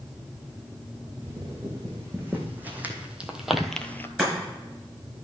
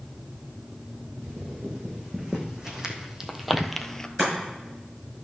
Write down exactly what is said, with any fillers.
(no speech)